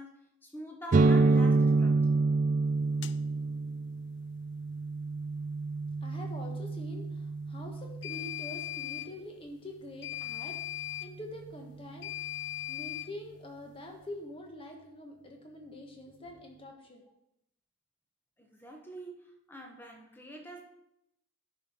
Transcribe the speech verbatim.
smooth out and last strut. I have also seen how some creators creatively integrate ads into their content, making uh, them feel more like recom- recommendations than interruption. Exactly, and when creators